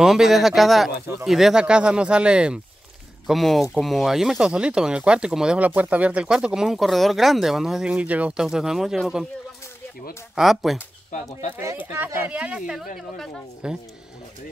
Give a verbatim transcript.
Hombre, y de esa casa, y de esa casa no sale como, como ahí me quedo solito en el cuarto y como dejo la puerta abierta del cuarto, como es un corredor grande, no sé si llega usted, usted esa noche. No con... Ah, pues. Para acostarte, te acostás aquí y ves algo.